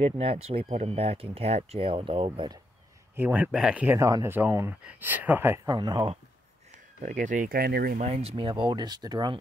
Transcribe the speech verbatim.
Didn't actually put him back in cat jail though, but he went back in on his own, so I don't know. Like I say, he kind of reminds me of Otis the Drunk.